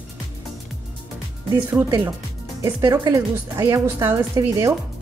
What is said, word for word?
Disfrútenlo. Espero que les haya gustado este video.